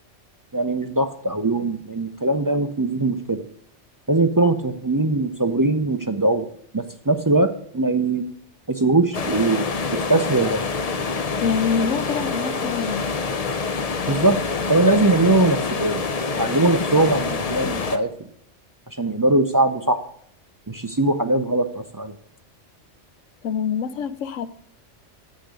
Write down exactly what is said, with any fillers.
يعني مش ضغط أو لوم، لأن الكلام ده ممكن يزيد المشكلة. لازم يكونوا متفاهمين وصابرين ويشجعوه، بس في نفس الوقت ما ي- ما يسيبوهوش ي- يستسهل يعني. يعني ممكن اعمل معاه الكلام ده. بالظبط، كمان لازم يعلموا المسؤولية، يعلموا نفسهم عن المشاعر بتاعتهم عشان يقدروا يساعدوا صح، مش يسيبوا حاجات غلط تأثر عليهم. طب مثلا في حد